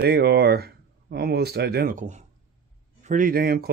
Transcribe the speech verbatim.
They are almost identical. Pretty damn close.